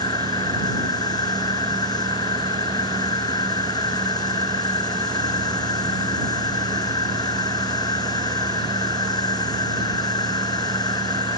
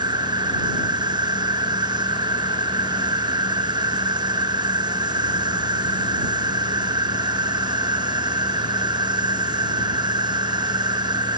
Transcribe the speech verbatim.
(no speech)